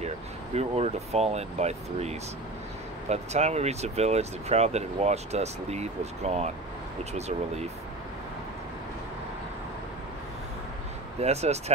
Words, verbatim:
here. We were ordered to fall in by threes. By the time we reached the village, the crowd that had watched us leave was gone, which was a relief. The S S